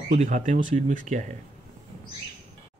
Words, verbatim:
आपको दिखाते हैं वो सीड मिक्स क्या है।